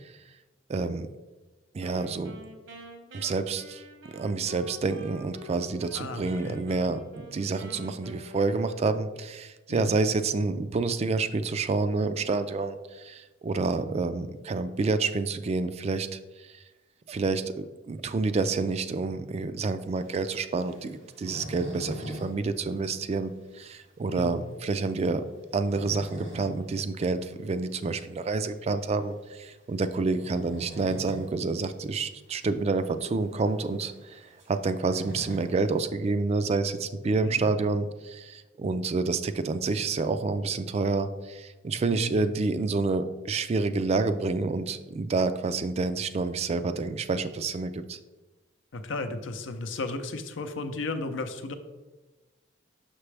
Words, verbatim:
ähm, ja, so selbst an mich selbst denken und quasi die dazu Ah, bringen, äh, okay. mehr die Sachen zu machen, die wir vorher gemacht haben. Ja, sei es jetzt ein Bundesligaspiel zu schauen, ne, im Stadion oder, ähm, keine Ahnung, Billard spielen zu gehen. Vielleicht vielleicht, äh, tun die das ja nicht, um, äh, sagen wir mal, Geld zu sparen und die dieses Geld besser für die Familie zu investieren. Oder vielleicht haben die ja andere Sachen geplant mit diesem Geld, wenn die zum Beispiel eine Reise geplant haben und der Kollege kann dann nicht nein sagen, also er sagt, st stimmt mir dann einfach zu und kommt und hat dann quasi ein bisschen mehr Geld ausgegeben, ne? Sei es jetzt ein Bier im Stadion und, äh, das Ticket an sich ist ja auch noch ein bisschen teuer. Und ich will nicht, äh, die in so eine schwierige Lage bringen und da quasi in der Hinsicht nur an mich selber denken. Ich weiß nicht, ob das Sinn ergibt. Ja klar, das das ist ja rücksichtsvoll von dir, nur bleibst du da